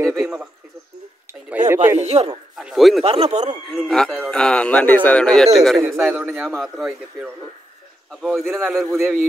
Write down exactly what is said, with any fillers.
പോയി. ആ എന്നാ ഡീസായതുകൊണ്ട് ഞാൻ മാത്രമേ അതിൻ്റെ പേരുള്ളൂ. അപ്പോൾ ഇതിന് നല്ലൊരു പുതിയ